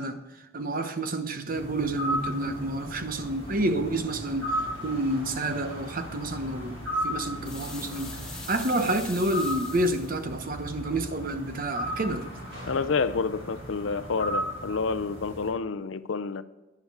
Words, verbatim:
ما اعرفش مثلا تيشيرتات بولو زي ما قلت لك، ما اعرفش مثلا اي قميص مثلا يكون ساده، او حتى مثلا لو في مثلا طبعات مثلا، عارف اللي هو الحاجات اللي هو البيزك بتاعت الافراح، مثلا قميص ابيض بتاع كده. انا زيك برضه في نفس الحوار ده، اللي هو البنطلون يكون